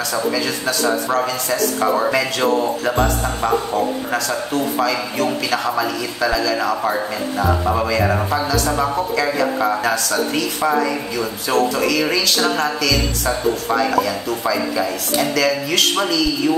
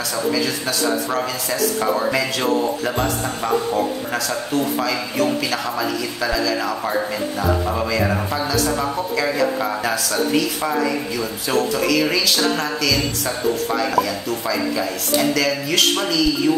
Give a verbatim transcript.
Nasa, medyo nasa provinces ka or medyo labas ng Bangkok, nasa two five yung pinakamaliit talaga na apartment na mababayaran. Pag nasa Bangkok area ka, nasa three five yun. So, so i-range na lang natin sa two five. Ayan, two five guys. And then, usually, yung